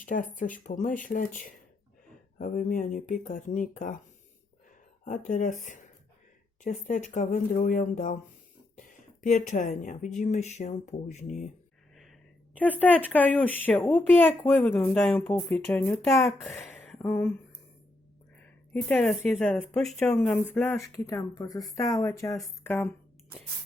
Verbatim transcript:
czas coś pomyśleć o wymianie piekarnika. A teraz ciasteczka wędrują do pieczenia. Widzimy się później. Ciasteczka już się upiekły, wyglądają po upieczeniu tak. O. I teraz je zaraz pościągam z blaszki, tam pozostałe ciastka.